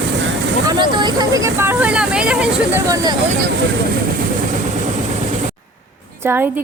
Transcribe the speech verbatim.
আমরা তো ওইখান থেকে পার হইলাম, এই দেখেন সুন্দরবন, ওই যে চারিদিকে